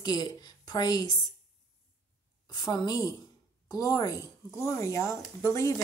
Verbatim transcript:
get praise from me. Glory, glory, y'all. Believe it.